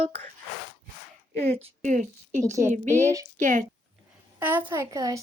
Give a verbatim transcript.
üç, üç, iki, bir, geç. Evet arkadaşlar.